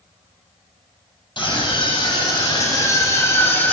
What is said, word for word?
(no speech)